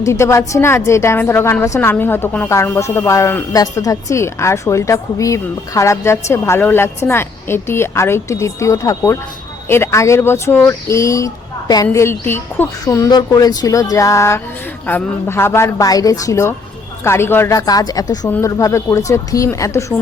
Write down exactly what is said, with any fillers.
দিতে পারছি না, যে টাইমে ধরো গান বাজছে আমি হয়তো কোনো কারণবশত ব্যস্ত থাকছি আর শরীরটা খুবই খারাপ যাচ্ছে, ভালো লাগছে না। এটি আরও একটি দ্বিতীয় ঠাকুর। এর আগের বছর এই প্যান্ডেলটি খুব সুন্দর করেছিল, যা ভাবার বাইরে ছিল। কারিগররা কাজ এত সুন্দরভাবে করেছে, থিম এত সুন্দর।